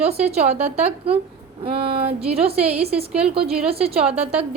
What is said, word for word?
zero से चौदह तक जीरो से इस स्केल को जीरो से चौदह तक